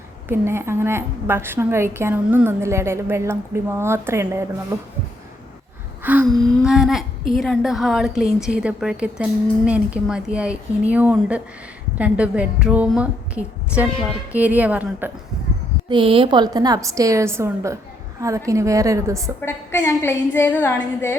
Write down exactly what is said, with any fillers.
പിന്നെ അങ്ങനെ ഭക്ഷണം കഴിക്കാനൊന്നും നിന്നില്ല. ഇടയിൽ വെള്ളം കൂടി മാത്രമേ ഉണ്ടായിരുന്നുള്ളൂ. അങ്ങനെ ഈ രണ്ട് ഹാൾ ക്ലീൻ ചെയ്തപ്പോഴേക്ക് തന്നെ എനിക്ക് മതിയായി. ഇനിയും ഉണ്ട് രണ്ട് ബെഡ്റൂം, കിച്ചൺ, വർക്ക് ഏരിയ പറഞ്ഞിട്ട്. അതേപോലെ തന്നെ അപ്സ്റ്റേഴ്സും ഉണ്ട്. അതൊക്കെ ഇനി വേറൊരു ദിവസം. ഇവിടെയൊക്കെ ഞാൻ ക്ലീൻ ചെയ്തതാണ്. ഇതേ